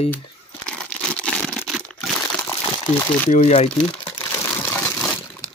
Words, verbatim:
इसकी टूटी हुई आई थी।